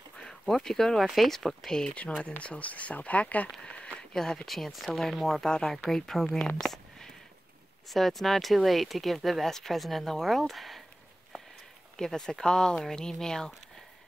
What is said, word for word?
Or if you go to our Facebook page, Northern Solstice Alpaca, you'll have a chance to learn more about our great programs. So it's not too late to give the best present in the world. Give us a call or an email,